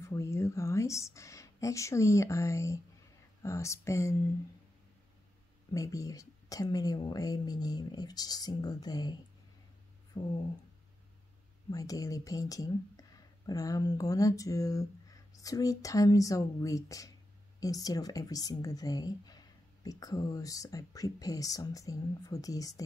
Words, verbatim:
for you guys. Actually, I uh, spend maybe ten minutes or eight minutes each single day for my daily painting, but I'm gonna do three times a week instead of every single day, because I prepare something for these days.